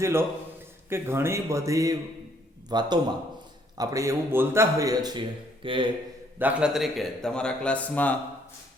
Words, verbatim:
લો કે ઘણી બધી વાતોમાં આપણે એવું બોલતા હોઈએ છીએ કે દાખલા તરીકે તમારા ક્લાસમાં